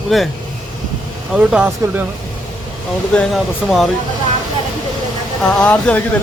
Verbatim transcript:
പിന്നെ അതൊരു ടാസ്ക് റെഡിയാണ്. അതുകൊണ്ട് തേങ്ങ ഡ്രസ്സ് മാറി ആർച്ചിറക്കി